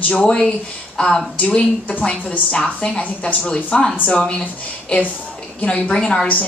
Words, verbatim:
enjoy um, doing the playing for the staff thing. I think that's really fun. So I mean, if if you know you bring an artist in